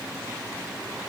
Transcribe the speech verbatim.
(no speech)